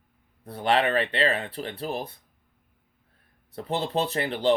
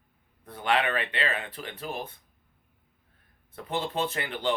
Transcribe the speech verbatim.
There's a ladder right there and, a tool, and tools. So pull the pull chain to low.